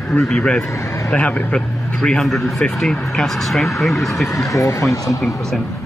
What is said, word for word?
Ruby Red. They have it for three hundred fifty cask strength. I think it's fifty-four point something percent.